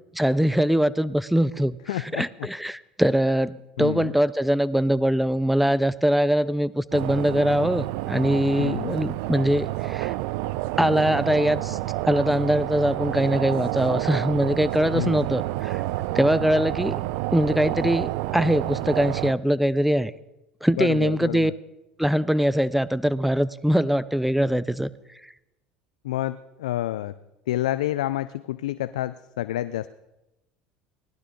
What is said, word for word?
चादरीखाली वाचत बसलो होतो. तर अ, तो पण हं. टॉर्च अचानक बंद पडला. मग मला जास्त राग आला, तुम्ही पुस्तक बंद करा हो आणि अ, म्हणजे आला आता याच आला तर अंधारातच आपण काही ना काही वाचावं असं म्हणजे काही कळतच नव्हतं. तेव्हा कळालं, की म्हणजे काहीतरी आहे पुस्तकांशी आपलं काहीतरी आहे. पण ते बरोबर, नेमकं ते बरोबर. लहानपणी असायचं. आता तर फारच मला वाटतं वेगळंच आहे त्याचं. मग अ, तेलारी रामाची कुठली कथा सगळ्यात जास्त